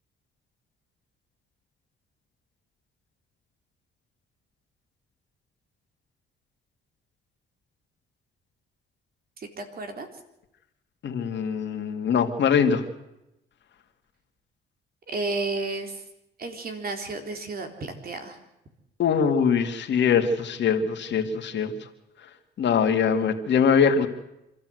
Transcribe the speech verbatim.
¿Sí te acuerdas? Mm, no, me rindo. Es el gimnasio de Ciudad Plateada. Uy, cierto, cierto, cierto, cierto. No, ya me, ya me había